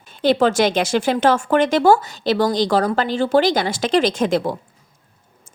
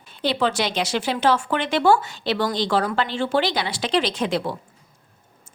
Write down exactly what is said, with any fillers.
এই পর্যায়ে গ্যাসের ফ্লেমটা অফ করে দেব এবং এই গরম পানির উপরেই গানাশটাকে রেখে দেব।